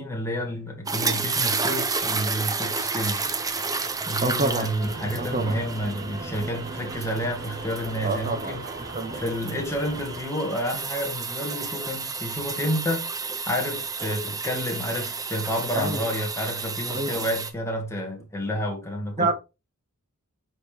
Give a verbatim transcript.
اللي هي الكوميونيكيشن سكيلز من الحاجات المهمة اللي الشركات بتركز عليها في اختيار الناس. يعني في الاتش ار انترفيو اهم حاجة بالنسبة له بيشوفك بيشوفك انت عارف تتكلم، عارف تعبر عن رأيك، عارف لو في مشكلة وقعت فيها تعرف تحلها والكلام ده كله.